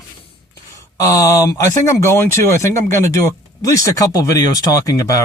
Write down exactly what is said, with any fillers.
Um, I think I'm going to. I think I'm going to do a, at least a couple videos talking about